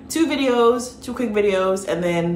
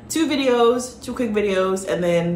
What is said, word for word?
two videos, two quick videos, and then